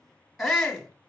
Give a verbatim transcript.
Hey